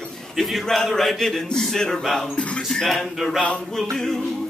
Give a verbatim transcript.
If you'd rather I didn't sit around, stand around will do.